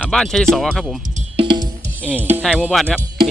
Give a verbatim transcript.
บ้านชัยสอครับผมนี่ไทยหมู่บ้านครับ